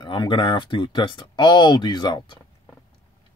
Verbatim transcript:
I'm gonna have to test all these out.